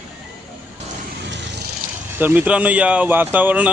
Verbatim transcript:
तर मित्रांनो, या वातावरण